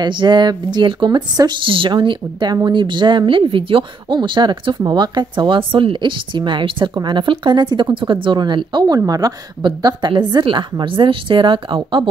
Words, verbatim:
اعجاب ديالكم، ما تنساوش تشجعوني وتدعموني بجامل الفيديو ومشاركته في مواقع التواصل الاجتماعي، واشتركوا معنا في القناه اذا كنتوا كتزورونا لاول مره بالضغط على الزر الاحمر زر اشتراك او ابو